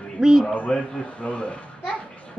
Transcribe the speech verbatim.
We. Uh, where's this roller?